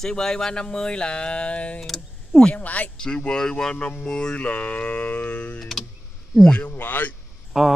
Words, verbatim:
xê bê ba năm mươi là ui không lại. xê bê ba năm mươi là ui không lại.